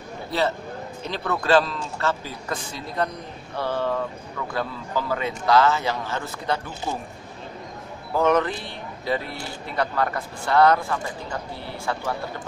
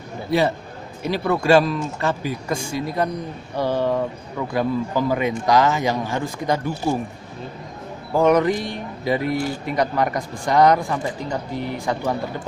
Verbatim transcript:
Ya, ini program K B K E S ini kan eh, program pemerintah yang harus kita dukung. Polri dari tingkat markas besar sampai tingkat di satuan terdepan